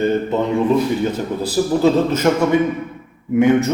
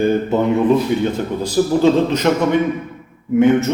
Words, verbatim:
banyolu bir yatak odası. Burada da duşakabin mevcut.